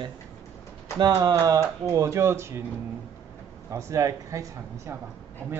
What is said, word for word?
那我就请老师来开场一下吧。我们